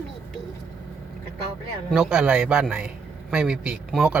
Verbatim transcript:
มีปีกกระตอบแล้วนกอะไรบ้านไหนไม่มีปีกนก